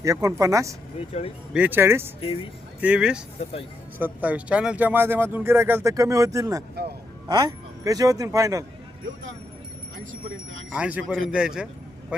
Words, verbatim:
एकोणपन्नास बेचाळीस बेचाळीस तेवीस तेवीस सत्तावीस सत्तावीस चॅनलच्या माध्यमातून गिरायकाला तर कमी होतील ना? हा कसे होतील फायनल? ऐंशी पर्यंत ऐंशी पर्यंत द्यायचं.